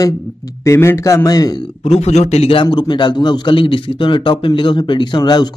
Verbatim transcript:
payment का मैं proof जो टेलीग्राम ग्रुप में डाल दूंगा, उसका लिंक डिस्क्रिप्शन में टॉप पे मिलेगा, उसमें प्रेडिक्शन हो रहा है उसको